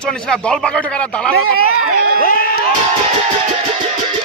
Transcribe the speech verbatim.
নিচিনা দল বাগৰি থকা দালালৰ কথা